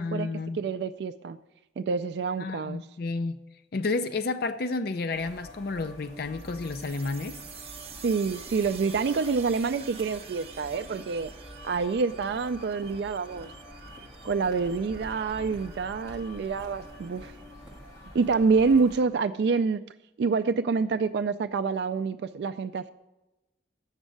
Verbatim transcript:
fuera que se quiere ir de fiesta. Entonces eso era un Ah, caos. ok. Entonces, esa parte es donde llegarían más como los británicos y los alemanes. Sí, sí, los británicos y los alemanes que quieren fiesta, ¿eh? Porque ahí estaban todo el día, vamos, con la bebida y tal, era bas- buf. Y también muchos aquí en, igual que te comenta que cuando se acaba la uni, pues la gente